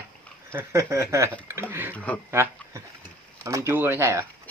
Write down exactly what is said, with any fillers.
ฮะมันเป็นจู้ก็ไม่ใช่เหรอ